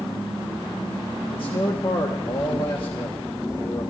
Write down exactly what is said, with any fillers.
Snow Park, all that stuff.